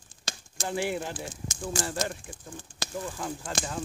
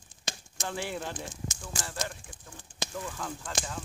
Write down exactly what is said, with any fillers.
planerade domänverket, de, då han hade han